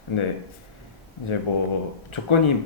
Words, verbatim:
근데 이제 뭐 조건이